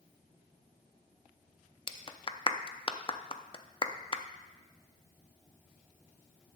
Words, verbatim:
(no speech)